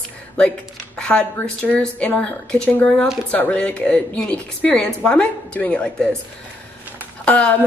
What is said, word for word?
like had roosters in our kitchen growing up. It's not really like a unique experience. Why am I doing it like this? Um,